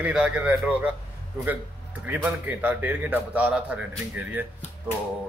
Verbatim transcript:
नहीं रहा कि रेंडर होगा, क्योंकि तकरीबन घंटा डेढ़ घंटा बता रहा था रेंडरिंग के लिए। तो